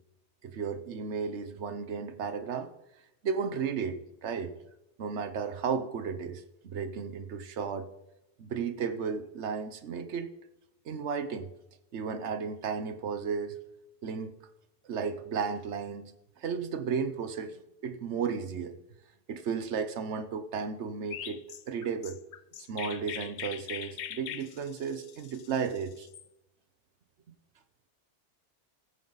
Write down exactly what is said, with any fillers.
If your email is one gained paragraph, they won't read it, right? No matter how good it is. Breaking into short, breathable lines make it inviting. Even adding tiny pauses, link like blank lines, helps the brain process it more easier. It feels like someone took time to make it readable. Small design choices, big differences in reply rates.